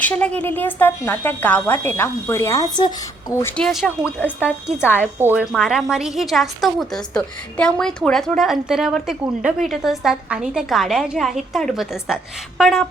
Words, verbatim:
परीक्षेला गेलेली असतात ना, त्या गावात आहे ना बऱ्याच गोष्टी अशा होत असतात की जाळपोळ मारामारी हे जास्त होत असतं. त्यामुळे थोड्या थोड्या अंतरावर ते गुंड भेटत असतात आणि त्या गाड्या ज्या आहेत त्या अडवत असतात. पण